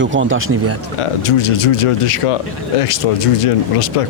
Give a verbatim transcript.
Ju kanë dashni vjet. Gjugje, gjugje diçka ekstra, gjugje respekt.